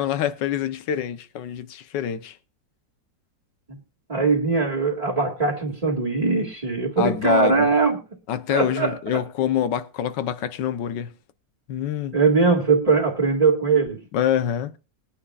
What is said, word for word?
Ela é feliz é diferente, caminho de diferente. Aí vinha abacate no sanduíche. Eu falei, Adoro. caramba, Até hoje eu como, aba- coloco abacate no hambúrguer. Hum, é mesmo? Você apre- aprendeu com eles? aham.